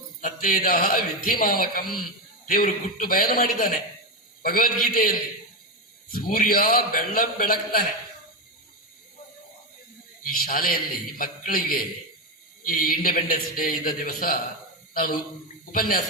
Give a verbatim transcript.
ತತ್ತೇದಹ ವಿದ್ಧಿಮಾವಕಂ. ದೇವರು ಗುಟ್ಟು ಬಯಲು ಮಾಡಿದ್ದಾನೆ ಭಗವದ್ಗೀತೆಯಲ್ಲಿ. ಸೂರ್ಯ ಬೆಳ್ಳ ಬೆಳಗ್ತಾನೆ. ಈ ಶಾಲೆಯಲ್ಲಿ ಮಕ್ಕಳಿಗೆ ಈ ಇಂಡಿಪೆಂಡೆನ್ಸ್ ಡೇ ಇದ್ದ ದಿವಸ ನಾನು ಉಪನ್ಯಾಸ